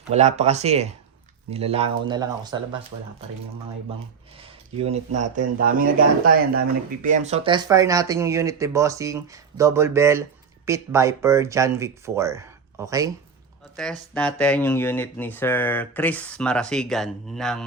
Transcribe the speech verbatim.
Wala pa kasi eh. Nilalangaw na lang ako sa labas. Wala pa rin yung mga ibang unit natin. Daming nag-aantay, ang daming nag-P P M. So test fire natin yung unit ni Bossing Double Bell Pit Viper Janvic four. Okay? So test natin yung unit ni Sir Chris Marasigan ng